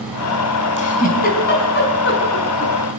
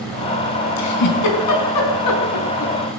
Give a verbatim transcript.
(no speech)